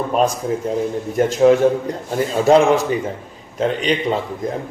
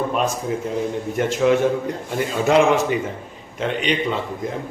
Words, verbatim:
pass કરે ત્યારે એને બીજા છ હજાર રૂપિયા અને અઢાર વર્ષની થાય ત્યારે એક લાખ રૂપિયા એમ